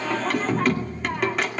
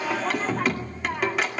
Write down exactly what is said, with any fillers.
(no speech)